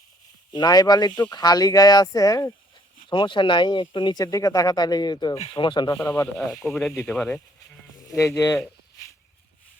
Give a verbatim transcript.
নাইবাল একটু খালি গায়ে আছে, সমস্যা নাই, একটু নিচের দিকে তাকা তাহলে সমস্যাটা আবার কবিরাজ দিতে পারে। এই যে